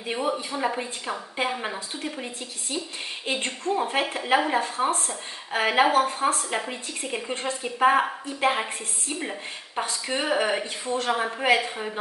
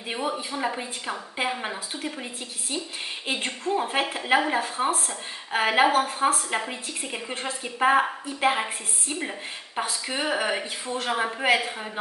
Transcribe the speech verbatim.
vidéo, ils font de la politique en permanence, tout est politique ici. Et du coup, en fait, là où la France, euh, là où en France, la politique c'est quelque chose qui n'est pas hyper accessible parce que euh, il faut genre un peu être dans